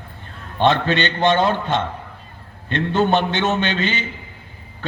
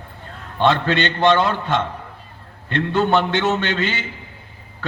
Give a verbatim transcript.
और फिर एक बार और था, हिंदू मंदिरों में भी